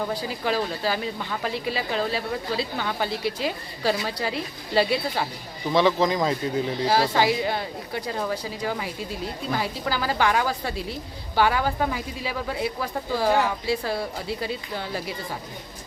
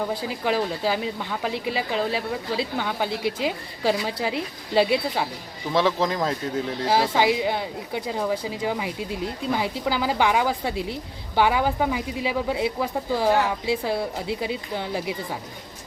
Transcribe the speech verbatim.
प्रवाशांनी कळवलं तर आम्ही महापालिकेला कळवल्याबरोबर त्वरित महापालिकेचे कर्मचारी लगेचच आले. तुम्हाला कोणी माहिती दिलेली? साईड इकडच्या रहिवाशांनी जेव्हा माहिती दिली ती माहिती पण आम्हाला बारा वाजता दिली. बारा वाजता माहिती दिल्याबरोबर एक वाजता आपले अधिकारी लगेचच आले.